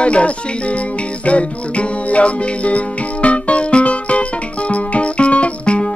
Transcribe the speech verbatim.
na shilingi zetu mia mbili.